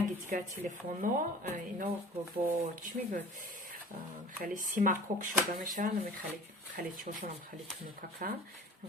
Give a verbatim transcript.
გიძგა ტელეფონო ინო ბო ჩმი ხალი სიმაკოკ შოდამეშა მე ხალი ხალი ჩოშონამ ხალი თუნო კაკა